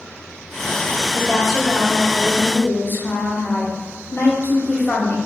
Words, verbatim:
Laat je naam in de Jezus haar haar. Mijn tien van